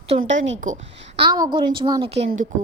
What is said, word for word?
ఉంటుంది నీకు. ఆమె గురించి మనకెందుకు?